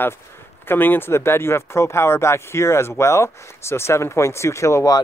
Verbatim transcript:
Coming into the bed, you have Pro Power back here as well. So seven point two kilowatt